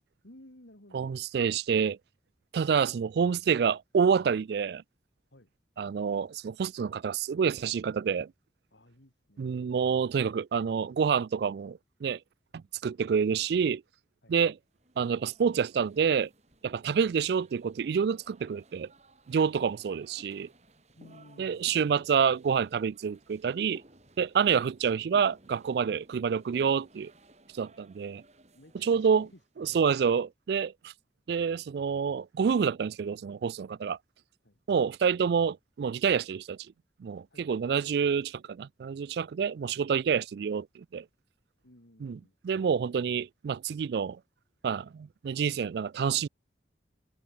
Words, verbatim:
うーん、なるほど、なるほど。ホームステイして、ただ、そのホームステイが大当たりで、はい。あの、そのホストの方がすごい優しい方で、ああ、いいっすね。うんもう、とにかく、あの、ご飯とかもね、作ってくれるし、はい。で、あの、やっぱスポーツやってたので、やっぱ食べるでしょうっていうことでいろいろ作ってくれて、量とかもそうですし、うーん。で、週末はご飯食べに連れてくれたり、で、雨が降っちゃう日は学校まで車で送るよっていう人だったんで、めちゃくちゃいちょうど、いっすね。そうなんですよ。で、で、その、ご夫婦だったんですけど、そのホストの方が。はい。もう二人とも、もうリタイアしてる人たち。もうはい。結構ななじゅう近くかな。ななじゅう近くでもう仕事はリタイアしてるよって言って。うーうん。ん。で、もう本当に、まあ次の、まあ、ね、人生のなんか楽しみ